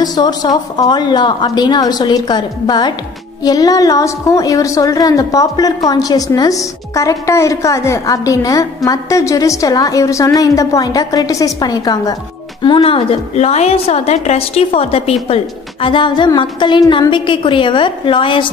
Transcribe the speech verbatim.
Source of all லா அப்படின்னு அவர் சொல்லியிருக்காரு. But எல்லா லாஸ்க்கும் இவர் சொல்ற அந்த பாப்புலர் கான்சியஸ்னஸ் கரெக்டா இருக்காது அப்படின்னு மற்ற ஜூரிஸ்ட் எல்லாம் இவர் சொன்ன இந்த பாயிண்ட்டை கிரிட்டிசைஸ் பண்ணியிருக்காங்க. மூணாவது, lawyers R the trustee for the people. அதாவது மக்களின் நம்பிக்கைக்குரியவர் லாயர்ஸ்